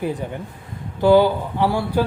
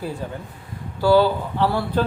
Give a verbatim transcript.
পেয়ে যাবেন। তো আমন্ত্রণ